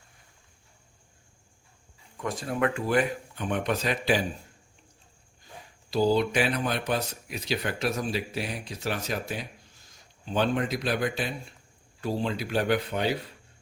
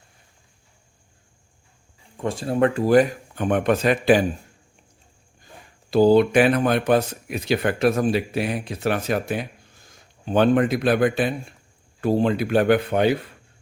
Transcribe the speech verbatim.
Question number two है, हमारे पास है टेन। तो टेन हमारे पास इसके फैक्टर्स हम देखते हैं किस तरह से आते हैं। One multiply by ten, to multiply by five,